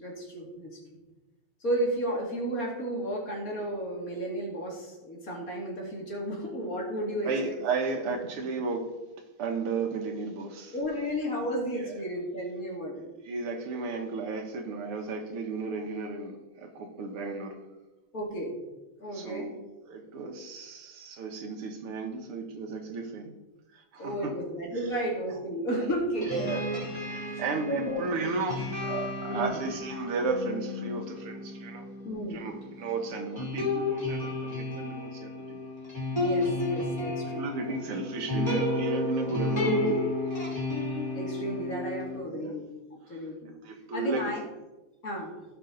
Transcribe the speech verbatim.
That's true. That's true. So if you if you have to work under a millennial boss sometime in the future, what would you I expect? I actually worked under Millennial Boss. Oh, really? How was the Yeah, experience? Tell me about it. he's actually my uncle. I said no. I was actually a junior engineer in uh, Koppal, Bangalore. Okay. Okay. So it was so since he's my uncle, so it was actually fine. Oh, it was that is why it was for you. Okay. Yeah. And people, you know, uh, as I seen, there are friends, few of the friends, you know, Hmm. from notes and all. People don't have that commitment towards the other people. Yes, yes, that's People are true. getting selfish in a, in a, in a good environment. Extremely, that I have to agree. Absolutely. I People think like I, ah,